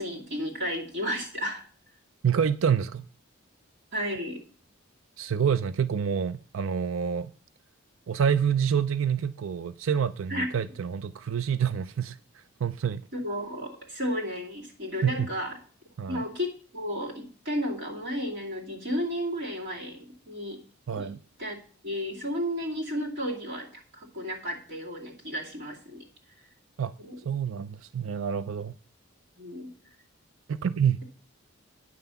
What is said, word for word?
いてにかい行きました。にかい行ったんですか？はい。すごいですね。結構もう、あのーお財布事情的に結構、チェマットににかいっていうのは本当苦しいと思うんですよ。本当に。そう、そうなんですけど、なんか、はい。もう結構行ったのが前なので、じゅうねんぐらい前にはい。行ったって、そんなにその当時は高くなかったような気がしますね。あ、そうなんですね。なるほど。うん、